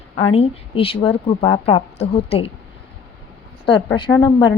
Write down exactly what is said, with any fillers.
आणि ईश्वर कृपा प्राप्त होते. तर प्रश्न नंबर